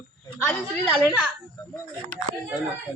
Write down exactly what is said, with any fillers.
आजच रील आले ना.